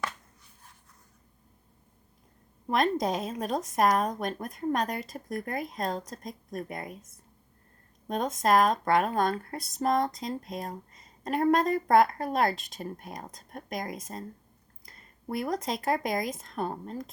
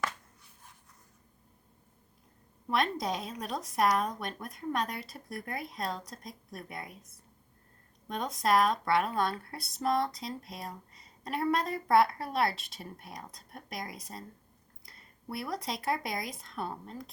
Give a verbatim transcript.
One day, little Sal went with her mother to Blueberry Hill to pick blueberries. Little Sal brought along her small tin pail, and her mother brought her large tin pail to put berries in. "We will take our berries home and